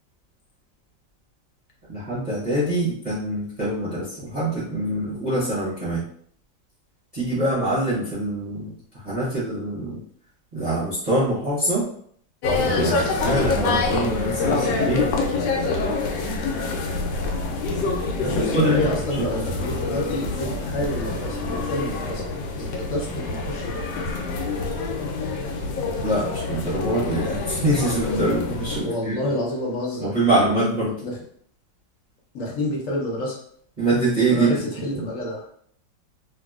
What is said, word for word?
لحد اعدادي كان كتاب المدرسة، لحد من اولى ثانوي كمان. تيجي بقى معلم في الامتحانات ال- اللي على مستوى المحافظة. لا مش بالدرجات دي. مش بالدرجات دي، مش والله العظيم ما هو بهزر. في معلومات برضه. داخ- داخلين بكتاب المدرسة. مادة ايه لو دي؟ عرفت تحل تبقى جدع.